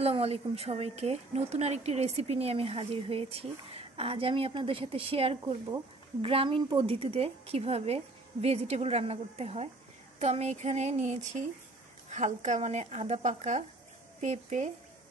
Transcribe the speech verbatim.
আসসালামু আলাইকুম সবাইকে নতুন আরেকটি রেসিপি নিয়ে আমি হাজির হয়েছি। আজ আমি আপনাদের সাথে শেয়ার করব গ্রামীণ পদ্ধতিতে কিভাবে ভেজিটেবল রান্না করতে হয়। তো আমি এখানে নিয়েছি হালকা মানে আদা পাকা পেঁপে,